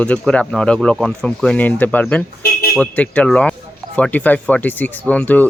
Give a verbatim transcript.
যোগাযোগ করে আপনি অর্ডারগুলো কনফার্ম করে নিয়ে নিতে পারবেন। প্রত্যেকটা long forty five forty six পর্যন্ত